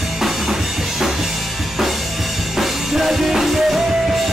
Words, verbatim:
Driving